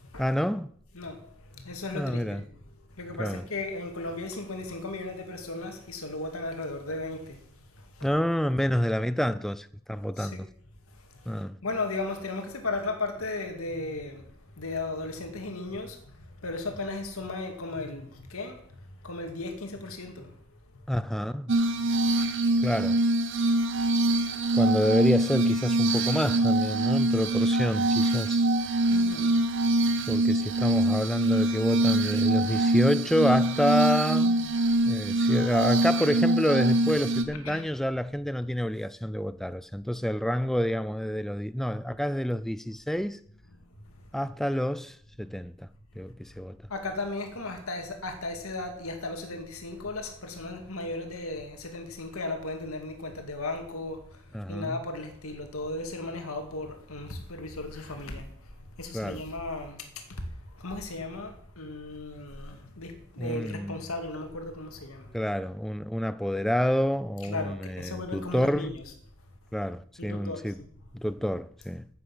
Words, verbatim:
Ah, ¿no? No, eso es lo ah, triste. Lo que pasa claro. es que en Colombia hay cincuenta y cinco millones de personas y solo votan alrededor de veinte. Ah, menos de la mitad entonces están votando. Sí. Ah. Bueno, digamos, tenemos que separar la parte de, de, de adolescentes y niños, pero eso apenas suma como el, ¿qué? Como el diez quince por ciento. Ajá, claro. Cuando debería ser quizás un poco más también, ¿no? En proporción, quizás. Porque si estamos hablando de que votan desde los dieciocho hasta... Eh, si, acá, por ejemplo, después de los setenta años ya la gente no tiene obligación de votar. O sea, entonces el rango, digamos, desde los... No, acá es de los dieciséis hasta los setenta, creo que se vota. Acá también es como hasta esa, hasta esa edad y hasta los setenta y cinco, las personas mayores de setenta y cinco ya no pueden tener ni cuentas de banco, Ajá. ni nada por el estilo. Todo debe ser manejado por un supervisor de su familia. Eso claro. se llama... ¿Cómo que se llama? Mm, de, de un, responsable, no me acuerdo cómo se llama. Claro, un, un apoderado o claro, un eh, tutor. Claro, sí, un, sí, tutor, sí.